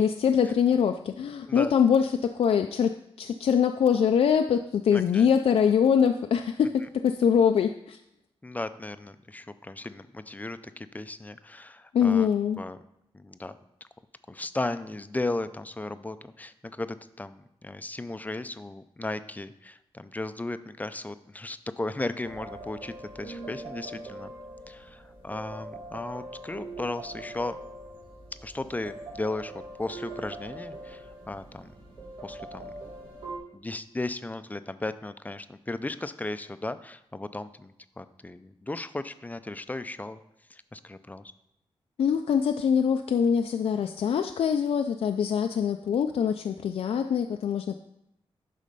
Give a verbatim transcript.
Вести для тренировки. Ну, Да. там больше такой чер чер чернокожий рэп, кто-то из Окей. гетто районов, Мгм. такой суровый. Да, это, наверное, еще прям сильно мотивирует такие песни. А, Мгм. типа, м, да, такой, такой встань и сделай там свою работу. Ну, когда ты там, э, стимул же есть у Nike, там Just Do It, мне кажется, вот что такой энергии можно получить от этих песен, действительно. Ам, а вот скажи, вот, пожалуйста, еще, что ты делаешь вот после упражнений, а, там, после там десять десять минут или там пять минут, конечно, передышка, скорее всего, да, а потом там, типа, ты душ хочешь принять или что еще? Расскажи, пожалуйста. Ну, в конце тренировки у меня всегда растяжка идет, это обязательный пункт, он очень приятный, когда можно